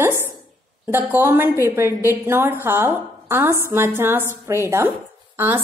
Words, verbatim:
Thus, the common people did not have as much as freedom as